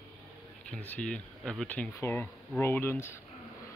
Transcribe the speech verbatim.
You can see everything for rodents.